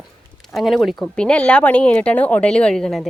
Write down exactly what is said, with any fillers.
അങ്ങനെ കുളിക്കും. പിന്നെ എല്ലാ പണിയും കഴിഞ്ഞിട്ടാണ് ഉടൽ കഴുകണത്.